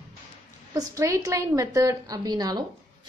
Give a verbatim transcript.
இப்போ straight line method அப்படின்னாலும்